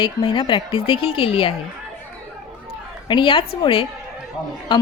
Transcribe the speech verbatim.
एक महिना प्रॅक्टिस देखील केली आहे आणि याचमुळे